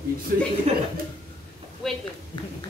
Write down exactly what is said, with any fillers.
Wait, wait.